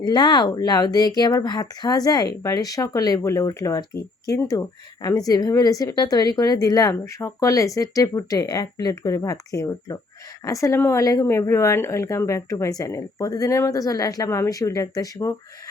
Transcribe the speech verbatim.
লাউ লাউ দিয়ে কি আবার ভাত খাওয়া যায়? বাড়ির সকলেই বলে উঠল আর কি। কিন্তু আমি যেভাবে রেসিপিটা তৈরি করে দিলাম, সকলে চেটে-পুটে এক প্লেট করে ভাত খেয়ে উঠল। আসসালামু আলাইকুম everyone, welcome back to my channel. প্রতিদিনের মতো চলে আসলাম আমি শিউলি আক্তার শিমু